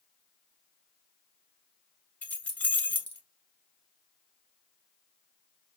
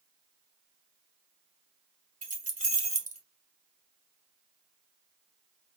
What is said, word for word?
(no speech)